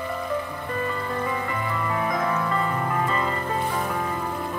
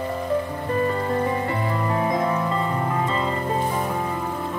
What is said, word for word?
(no speech)